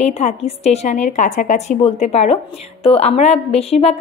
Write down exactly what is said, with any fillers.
থাকি, স্টেশনের কাছাকাছি বলতে পারো। তো আমরা বেশিরভাগ